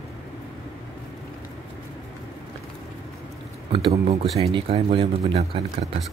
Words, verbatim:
Untuk membungkusnya ini kalian boleh menggunakan kertas